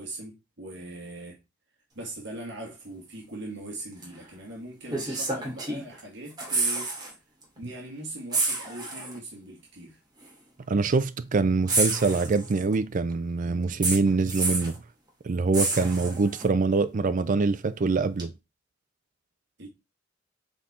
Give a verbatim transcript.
مواسم و بس ده اللي انا عارفه في كل المواسم دي، لكن انا ممكن This is second tea. حاجات يعني موسم واحد او اثنين موسم بالكتير. انا شفت كان مسلسل عجبني قوي، كان موسمين نزلوا منه، اللي هو كان موجود في رمضان رمضان اللي فات واللي قبله.